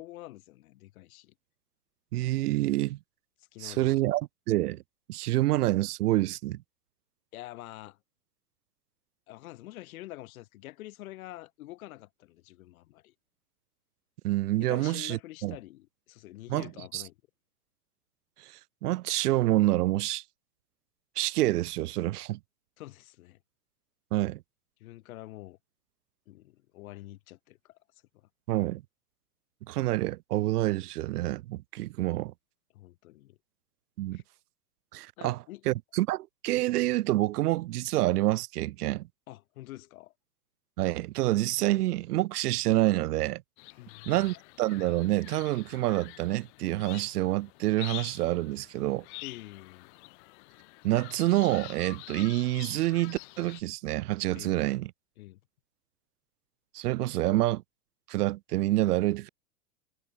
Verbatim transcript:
高なんですよね。でかいし。ええ、好きなそれにあって、ひるまないのすごいですね。いや、まあ、わかんないです。もしかしたらひるんだかもしれないですけど、逆にそれが動かなかったので、自分もあんまり。うん、いや、もし、ふりしたり、そうそう、逃げると危ないんで。マッチしようもんなら、もし、死刑ですよ、それも。そうですね。はい。自分からもう、うん、終わりに行っちゃってるから、それは。はい。かなり危ないですよね、大きいクマは。本当に。うん、あ、けど、クマ系で言うと僕も実はあります、経験。あ、本当ですか？はい。ただ実際に目視してないので、何だったんだろうね、多分クマだったねっていう話で終わってる話ではあるんですけど、えー、夏の、えっと、伊豆に行った時ですね、はちがつぐらいに。えーえー、それこそ山下ってみんなで歩いて